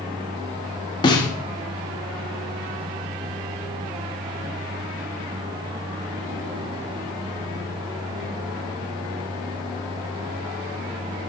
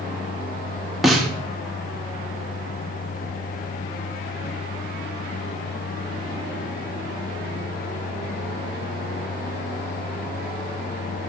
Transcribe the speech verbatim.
(no speech)